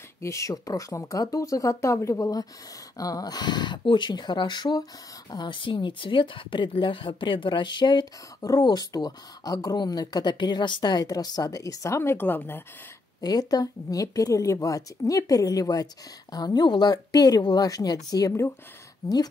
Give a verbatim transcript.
еще в прошлом году заготавливала. Очень хорошо. Синий цвет предотвращает росту огромную, когда перерастает рассада. И самое главное, это не переливать. Не переливать, не переувлажнять землю. Ни в